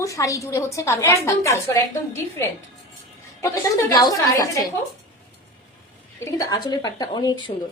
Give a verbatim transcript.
শাড়ি জুড়ে হচ্ছে কারো কাজ একদম কাজ করে একদম ডিফারেন্ট। প্রত্যেকটা ব্লাউজ পিস আছে। এটা কিন্তু আঁচলের পাটটা অনেক সুন্দর।